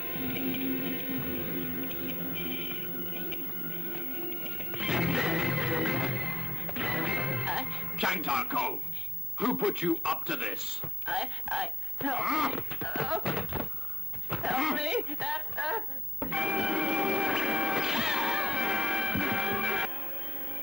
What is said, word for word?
Chantarko, who put you up to this? I... I... Help huh? me. Help, help me. Uh, uh.